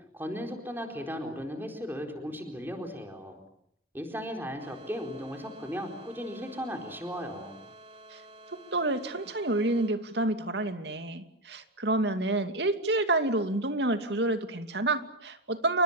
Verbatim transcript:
걷는 속도나 계단 오르는 횟수를 조금씩 늘려보세요. 일상에 자연스럽게 운동을 섞으면 꾸준히 실천하기 쉬워요. 속도를 천천히 올리는 게 부담이 덜하겠네. 그러면은 일주일 단위로 운동량을 조절해도 괜찮아? 어떤